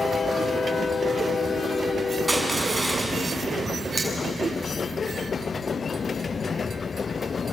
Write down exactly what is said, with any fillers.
(no speech)